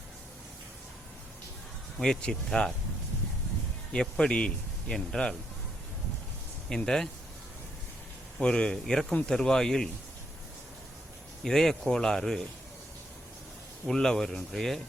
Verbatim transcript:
முயற்சித்தார். எப்படி என்றால், இந்த ஒரு இறக்கும் தருவாயில் இதய கோளாறு உள்ளவருடைய